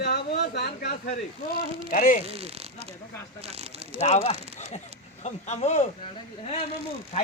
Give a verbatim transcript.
যাবো ধান গাছ ছাড়ি আরে যাওগা মামু হ্যাঁ মামু